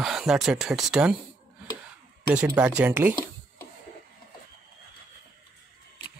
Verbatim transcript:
That's it, it's done. Place it back gently.